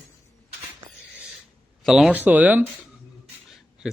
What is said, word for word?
সালাম আসছো ভাইজান।